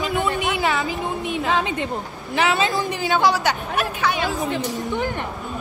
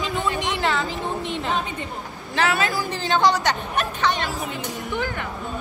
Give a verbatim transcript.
আমি নুন নিই না, আমি নুন নিই না, আমি দেবো না, আমি নুন দিবি না, খবরদার। আমি খাই, আমি তুল না।